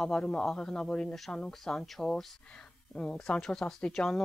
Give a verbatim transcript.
Ավարումը աղեղնավորի նշանում քսանչորս աստիճանով